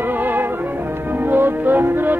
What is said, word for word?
no tendré